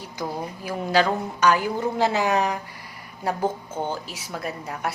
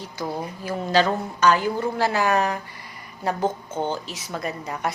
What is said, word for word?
Ito, yung, na room, ah, yung room na na, na book ko is maganda kasi